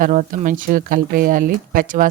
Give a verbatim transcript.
తర్వాత మంచిగా కలిపేయాలి. పచ్చివాసన